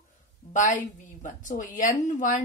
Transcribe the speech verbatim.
by V one. So N one